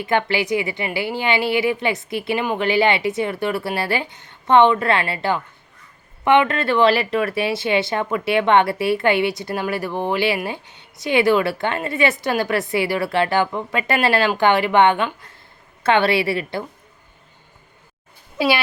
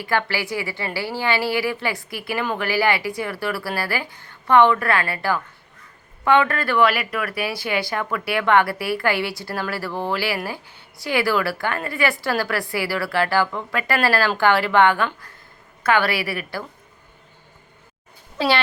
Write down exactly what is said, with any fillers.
Cake apply ചെയ്തിട്ടുണ്ട്. ഇനി ഞാൻ ഈ ഒരു ഫ്ലെക്സ് കേക്കിന് മുകളിലായിട്ട് ചേർത്ത് കൊടുക്കുന്നത് പൗഡറാണ് കേട്ടോ. പൗഡർ ഇതുപോലെ ഇട്ട് കൊടുത്തതിന് ശേഷം ആ പൊട്ടിയ ഭാഗത്തേക്ക് കൈ വെച്ചിട്ട് നമ്മൾ ഇതുപോലെ ഒന്ന് ചെയ്ത് കൊടുക്കുക. എന്നിട്ട് ജസ്റ്റ് ഒന്ന് പ്രസ് ചെയ്ത് കൊടുക്കുക കേട്ടോ. അപ്പോൾ പെട്ടെന്ന് തന്നെ നമുക്ക് ആ ഒരു ഭാഗം കവർ ചെയ്ത് കിട്ടും. ഞാൻ